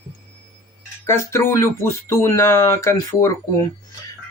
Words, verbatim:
каструлю пусту на конфорку.